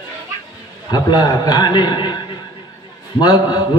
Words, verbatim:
आपला कहाणी मग